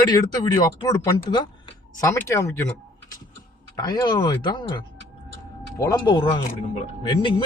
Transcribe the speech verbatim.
எடுத்த video upload பண்ணிட்டு தான் சமைக்க ஆரம்பிக்கணும். டயம் இதான் புலம்ப விடுறாங்க அப்படி நம்மள. என்னைக்குமே